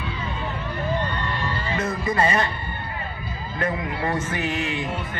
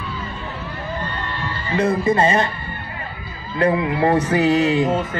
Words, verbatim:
ลืมที่ไหนฮะลืมมูซี